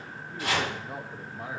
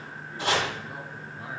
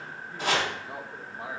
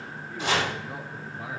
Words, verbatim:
No, pero Mark.